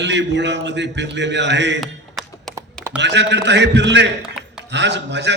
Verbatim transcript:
मुळामध्ये फिरलेले आहेत. माझ्याकरता हे फिरले. आज माझ्या